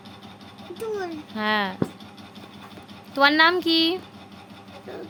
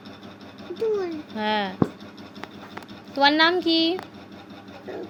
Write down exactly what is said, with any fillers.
হ্যাঁ, তোমার নাম কি?